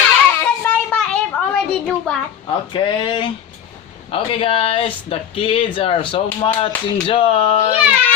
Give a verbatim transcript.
Bye bye. I've already do that. Okay. Okay guys, the kids are so much enjoy. Yeah.